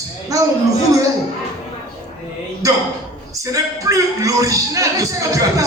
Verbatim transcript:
Donc, ce n'est plus l'original de ce que Dieu a dit.